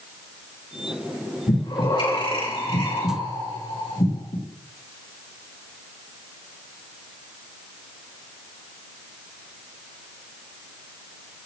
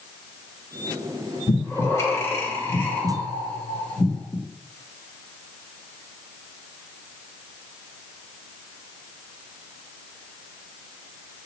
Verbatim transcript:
(no speech)